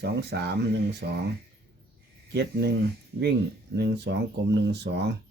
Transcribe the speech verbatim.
สองสามหนึ่งสองเจ็ดหนึ่งวิ่งหนึ่งสองกลมหนึ่งสอง